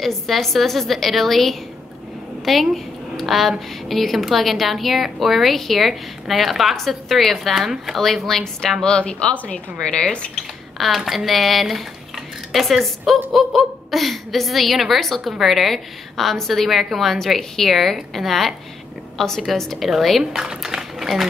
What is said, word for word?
is this. So this is the Italy thing. Um, and you can plug in down here or right here. And I got a box of three of them. I'll leave links down below if you also need converters. Um, and then this is, ooh, ooh, ooh. This is a universal converter. Um, so the American one's right here, and that also goes to Italy. And